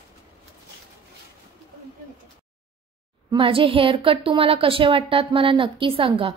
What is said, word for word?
माझे hair cut तुम्हाला कसे वाटतात मला नक्की सांगा.